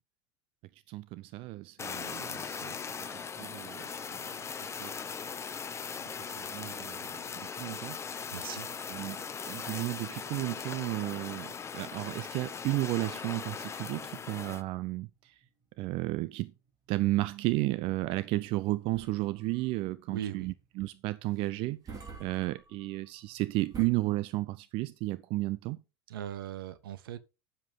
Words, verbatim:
Bah, que tu te sentes comme ça, heu, c'est Merci. Dis-moi depuis combien de temps, heu, alors est-ce qu'il y a une relation en particulier qui t'a, mmh, heu, qui t'a marqué, heu, à laquelle tu repenses aujourd'hui, heu, quand Oui, oui. tu n'oses pas t'engager? Heu et heu, si c'était une relation en particulier, c'était il y a combien de temps? Heu, en fait